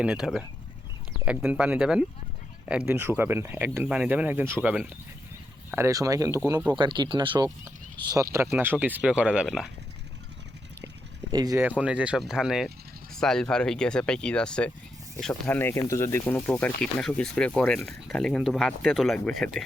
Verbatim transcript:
নিতে হবে। একদিন পানি দেবেন, একদিন শুকাবেন, একদিন পানি দেবেন, একদিন শুকাবেন। আর এই সময় কিন্তু কোনো প্রকার কীটনাশক, ছত্রাকনাশক স্প্রে করা যাবে না। এই যে এখন এই যেসব ধানে চাল ভার হয়ে গেছে, পেকে যাচ্ছে, এসব ধানে কিন্তু যদি কোনো প্রকার কীটনাশক স্প্রে করেন তাহলে কিন্তু ভাত তেতো লাগবে খেতে।